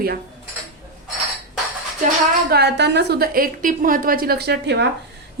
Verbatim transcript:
चहा गाळताना सुद्धा एक टीप महत्वाची लक्षात ठेवा,